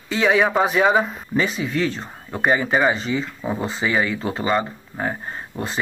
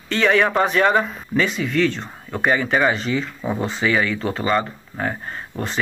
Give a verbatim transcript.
E aí, rapaziada, nesse vídeo eu quero interagir com você aí do outro lado, né? Você